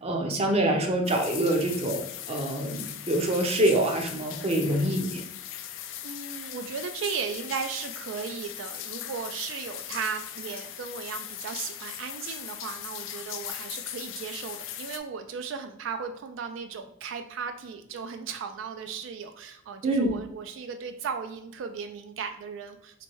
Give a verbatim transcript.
呃，相对来说找一个这种呃，比如说室友啊什么会容易一点。嗯，我觉得这也应该是可以的。如果室友他也跟我一样比较喜欢安静的话，那我觉得我还是可以接受的。因为我就是很怕会碰到那种开 party 就很吵闹的室友，哦、呃，就是我我是一个对噪音特别敏感的人，